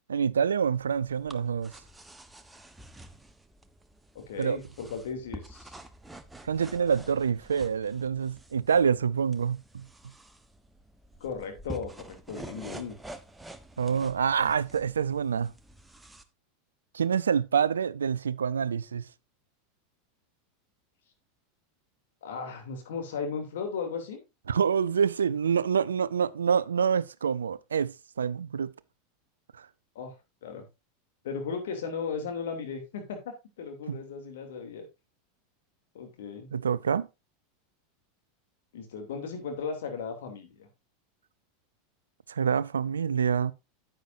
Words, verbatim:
¿En Italia o en Francia? Uno de los dos. Ok, Pero ¿por cuál te decides? Francia tiene la Torre Eiffel, entonces Italia, supongo. Correcto, correcto, bien. Oh, ah, esta, esta es buena. ¿Quién es el padre del psicoanálisis? Ah, ¿no es como Simon Freud o algo así? Oh, sí, sí, no, no, no, no, no, no es como, es Simon Fruit. Oh, claro. Te lo juro que esa no, esa no la miré. Te lo juro, esa sí la sabía. Ok, ¿Te toca? listo. ¿Dónde se encuentra la Sagrada Familia? Sagrada Familia.